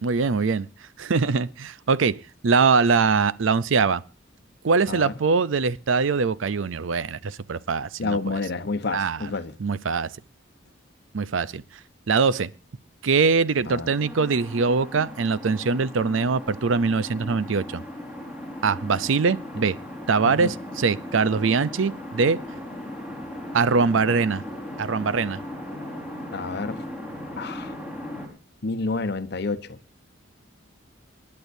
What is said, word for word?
Muy bien, muy bien. Ok, la, la, la onceava. ¿Cuál es A el ver. apodo del estadio de Boca Juniors? Bueno, esto es súper fácil, La no puede bombonera, es ser. muy fácil, muy Ah, fácil. muy fácil, muy fácil. La doce. ¿Qué director técnico dirigió a Boca en la obtención del torneo Apertura mil novecientos noventa y ocho? A. Basile. B. Ujú. Tavares. C. Carlos Bianchi. D. Arruabarrena. Arruabarrena. A ver. Ah, mil novecientos noventa y ocho.